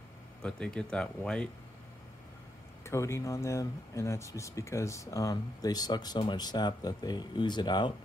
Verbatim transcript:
but they get that white coating on them, and that's just because um, they suck so much sap that they ooze it out.